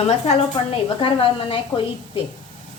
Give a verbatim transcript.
મસાલો પણ નહીં, વઘારવામાં નાખ્યો ઈ જ તે.